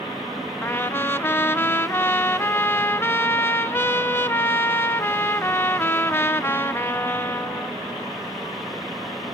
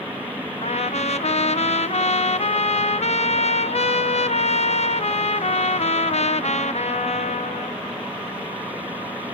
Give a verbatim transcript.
(no speech)